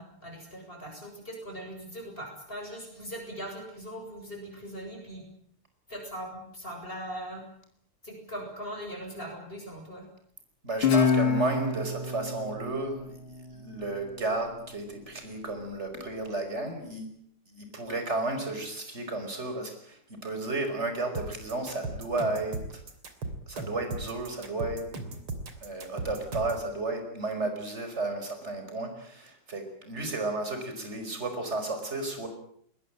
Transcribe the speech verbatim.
dans l'expérimentation. Qu'est-ce qu'on aurait dû dire aux participants? Juste, vous êtes des gardiens de prison, vous êtes des prisonniers, puis faites semblant. T'sais, comme, comment il aurait dû l'aborder selon toi? Ben, je pense que même de cette façon-là, le garde qui a été pris comme le pire de la gang, il, il pourrait quand même se justifier comme ça, parce qu'il peut dire un garde de prison, ça doit être, ça doit être dur, ça doit être euh, autoritaire, ça doit être même abusif à un certain point. Fait que lui, c'est vraiment ça qu'il utilise, soit pour s'en sortir, soit